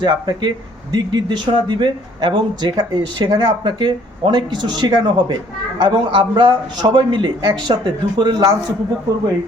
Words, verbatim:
যে আপনাকে দিক নির্দেশনা দিবে এবং সেখানে আপনাকে অনেক কিছু শেখানো হবে এবং আমরা সবাই মিলে একসাথে দুপুরের লাঞ্চ উপভোগ করবো।